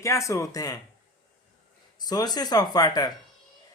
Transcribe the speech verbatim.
क्या स्रोत हैं? Sources of water